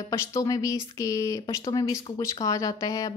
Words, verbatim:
पश्तो में भी इसके पश्तो में भी इसको कुछ कहा जाता है।